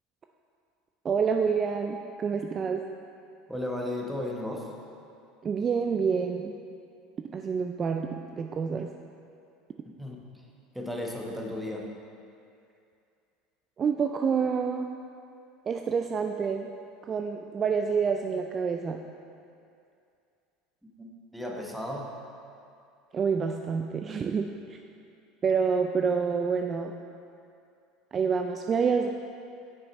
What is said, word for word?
Hola Julián, ¿cómo estás? Hola, Vale, ¿todo bien y vos? Bien, bien, haciendo un par de cosas. Mm. ¿Qué tal eso? ¿Qué tal tu día? Un poco estresante, con varias ideas en la cabeza. ¿Día pesado? Uy, bastante. Pero, pero bueno, ahí vamos. Me habías